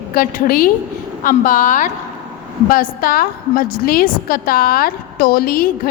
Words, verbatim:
गठड़ी, अंबार, बस्ता, मजलिस, कतार, टोली,